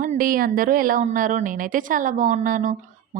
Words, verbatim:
అండి అందరూ ఎలా ఉన్నారు? నేనైతే చాలా బాగున్నాను.